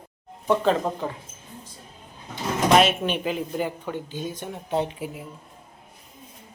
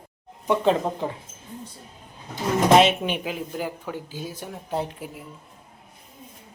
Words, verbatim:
પકડ પકડ બાઇકની પેલી બ્રેક થોડીક ઢીલી છે ને, ટાઈટ કરી દેવું.